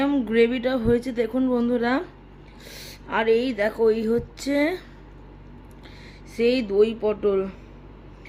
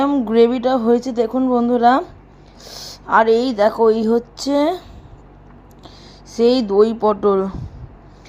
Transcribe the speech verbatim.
গ্রেভিটা হয়েছে দেখুন বন্ধুরা। আর এই দেখো এই হচ্ছে সেই দই পটল।